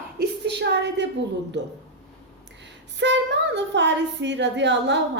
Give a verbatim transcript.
istişarede bulundu. Selman-ı Farisi radıyallahu